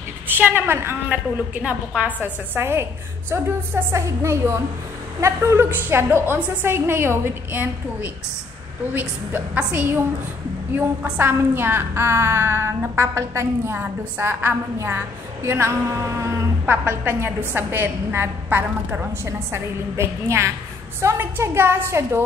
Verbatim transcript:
Siya naman ang natulog kinabukasan sa sahig. So, doon sa sahig na yon, natulog siya doon sa sahig na yon within two weeks. Two weeks. Kasi yung, yung kasama niya, uh, napapalitan niya doon sa amo niya, yun ang papalitan niya doon sa bed na para magkaroon siya ng sariling bed niya. So, nagtiyaga siya doon.